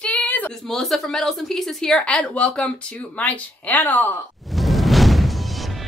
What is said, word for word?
besties! This is Melissa from Metals and Pieces here, and welcome to my channel.